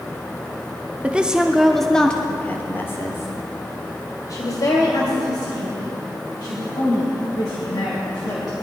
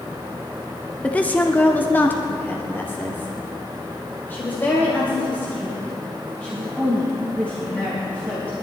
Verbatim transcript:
But this young girl was not a companion essence. She was very unsophisticated. She was only a pretty American flirt.